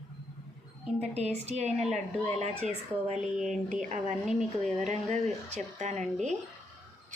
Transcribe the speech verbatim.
ఇంత టేస్టీ అయిన లడ్డు ఎలా చేసుకోవాలి ఏంటి అవన్నీ మీకు వివరంగా చెప్తానండి,